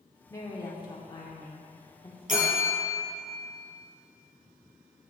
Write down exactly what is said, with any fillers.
Mary left off ironing.